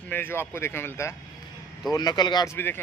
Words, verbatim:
में जो आपको देखने मिलता है। तो नकल गार्ड्स भी देखने